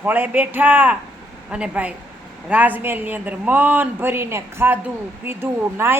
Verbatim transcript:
ખોળે બેઠા અને ભાઈ રાજમહેલની અંદર મન ભરીને ખાધું પીધું નાય